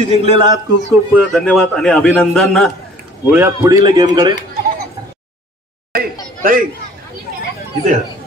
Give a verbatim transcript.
जिंकलेला खूप खूप धन्यवाद आणि अभिनंदन. वळूया पुढील गेमकडे. ताई इथे